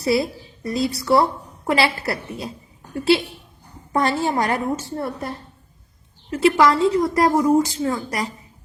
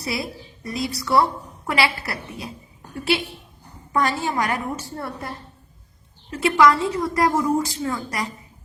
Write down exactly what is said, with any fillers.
से लीव्स को कनेक्ट करती है, क्योंकि पानी हमारा रूट्स में होता है, क्योंकि पानी जो होता है वो रूट्स में होता है।